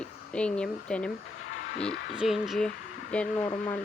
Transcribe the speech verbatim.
rengim tenim. Bir zenci de normal